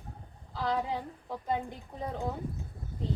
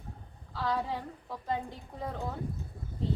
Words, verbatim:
R M perpendicular on P.